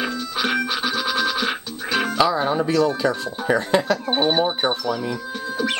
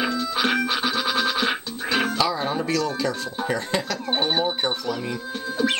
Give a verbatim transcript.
Alright, I'm gonna be a little careful here. A little more careful, I mean.